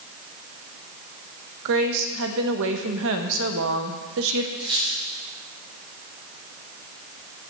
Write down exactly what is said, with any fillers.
Grace had been away from home so long that she had